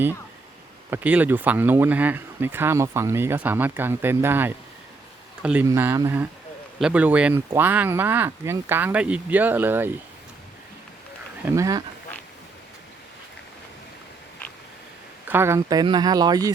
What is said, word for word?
นี้เมื่อกี้เราอยู่ฝั่งนู้นนะฮะนี่ข้ามมาฝั่งนี้ก็สามารถกางเต็นท์ได้ก็ริมน้ำนะฮะและบริเวณกว้างมากยังกางได้อีกเยอะเลยเห็นไหมฮะค่ากางเต็นท์นะฮะร้อยยี่